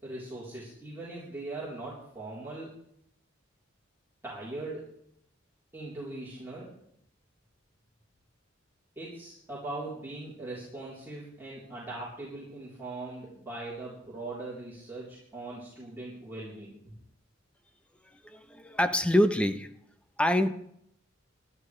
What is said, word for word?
resources, even if they are not formal, tired, intuitional. It's about being responsive and adaptable, informed by the broader research on student well being. Absolutely. And